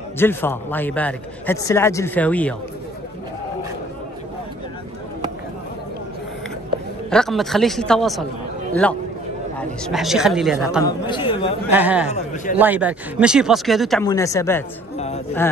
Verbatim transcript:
جلفة الله يبارك، هاد السلعة جلفاوية. رقم ما تخليش لي تواصل، لا معليش ما حبش يخلي لي الرقم. ماشي اها الله يبارك، ماشي باسكو هادو تاع مناسبات. آه.